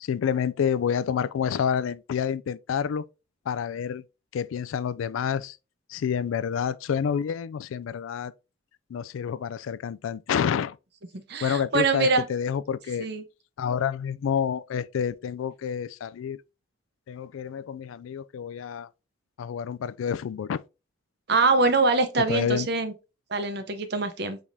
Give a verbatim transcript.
Simplemente voy a tomar como esa valentía de intentarlo para ver qué piensan los demás, si en verdad sueno bien o si en verdad no sirvo para ser cantante. Bueno, Katiuska, bueno, mira, este, te dejo porque sí. ahora mismo este, tengo que salir, tengo que irme con mis amigos que voy a, a jugar un partido de fútbol. Ah, bueno, vale, está bien, entonces, vale, no te quito más tiempo.